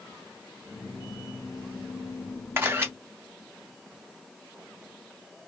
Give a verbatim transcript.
(no speech)